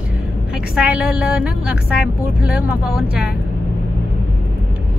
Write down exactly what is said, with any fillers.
ให้ใส่เลอะเลอะนึงใส่ปูเพลิงมาปนจ้า